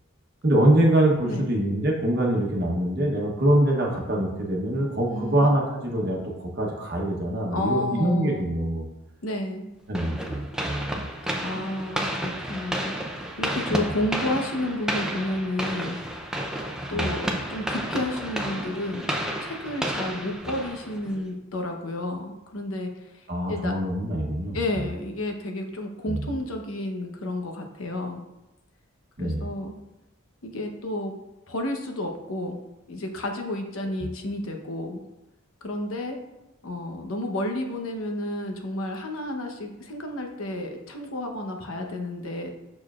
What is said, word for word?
근데 언젠가는 볼 수도 네. 있는데 공간이 이렇게 남는데 내가 그런 데다 갖다 놓게 되면은 거 그거 음. 하나 가지고 내가 또 거기까지 가야 되잖아. 뭐 이런 이런 게 어. 너무 네. 아 그렇군요. 이렇게 좀 공부하시는 분들 보면은 또 좀 깊게 하시는 분들은 책을 잘 못 버리시더라고요. 그런데 아 이게 그런 나 건 아니군요. 네. 예. 이게 되게 좀 음. 공통적인 그런 것 같아요. 네. 그래서 이게 또 버릴 수도 없고 이제 가지고 있자니 짐이 되고 그런데 어 너무 멀리 보내면은 정말 하나하나씩 생각날 때 참고하거나 봐야 되는데